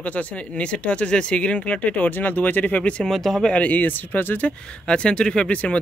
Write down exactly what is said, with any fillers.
কাছে আছে নিচেরটা হচ্ছে যে সি গ্রিন কালারটা, এটা অরিজিনাল দুবাই চেরি ফেব্রিক্সের মধ্যে হবে, আর এই স্ট্রিপটা হচ্ছে যে সেঞ্চুরি ফেব্রিক্সের মধ্যে